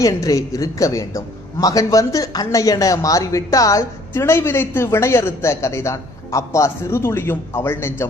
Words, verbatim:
என்றே இருக்க வேண்டும். மகன் வந்து அன்னையென மாறிவிட்டால் திணை விதைத்து வினையறுத்த கதைதான். அப்பா சிறுதுளியும் அவள் நெஞ்சம்